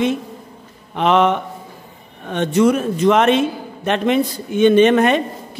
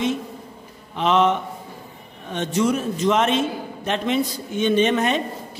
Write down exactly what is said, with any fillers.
जुर जुआरी, that means ये नेम है